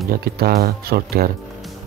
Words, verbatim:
kita solder